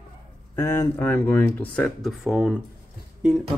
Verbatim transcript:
And I'm going to set the phone in a